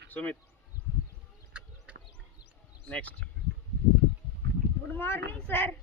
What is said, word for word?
Sumit. Next. Good morning, sir.